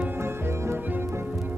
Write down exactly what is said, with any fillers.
(no speech)